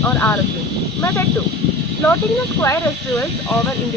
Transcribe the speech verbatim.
or R S S. Method two. Plotting the square residuals over individual